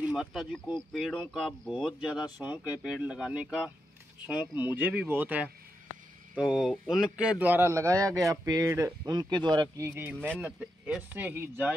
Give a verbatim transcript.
माता जी को पेड़ों का बहुत ज़्यादा शौक़ है, पेड़ लगाने का शौक़ मुझे भी बहुत है। तो उनके द्वारा लगाया गया पेड़, उनके द्वारा की गई मेहनत ऐसे ही जाए